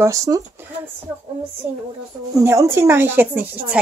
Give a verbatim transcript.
Was denn? Du kannst noch umziehen oder so. Ne, umziehen mache ich jetzt nicht. Ich zeige